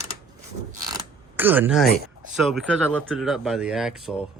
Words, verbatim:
Good night. So because I lifted it up by the axle,